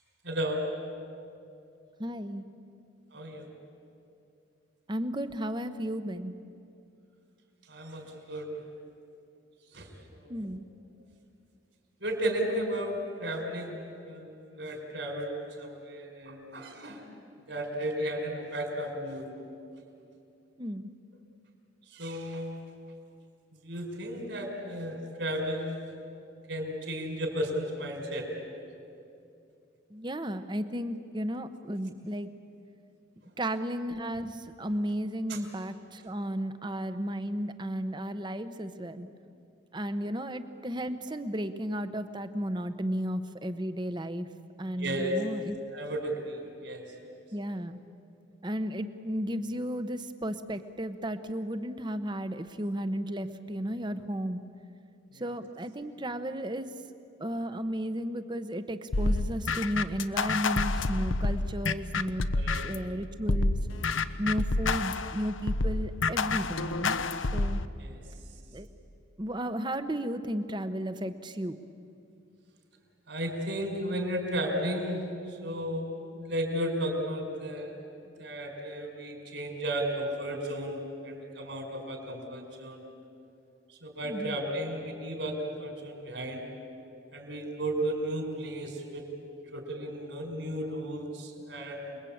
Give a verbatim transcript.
Hello, Hi, how are you? I'm good. How have you been? I'm also good. So, Hmm. you were telling me about traveling. You, you had traveled somewhere and that really had an impact on you. Hmm. So, do you think that uh, travel can change a person's mindset? Yeah, I think, you know, um, like traveling has amazing impacts on our mind and our lives as well. And, you know, it helps in breaking out of that monotony of everyday life. And, you know, Yes, it, I would agree. Yes, yes. yeah. And it gives you this perspective that you wouldn't have had if you hadn't left, you know, your home. So I Yes. think travel is uh, amazing because it exposes us to new environments, new cultures, new uh, rituals, new food, new people, everything, you know. So, uh, Yes. wh- how do you think travel affects you? I think when you're traveling, so like we were talking about the, that uh, we change our comfort zone and we come out of our comfort zone. So by Hmm. traveling, we leave our comfort zone behind and we go to a new place with totally no, new rules and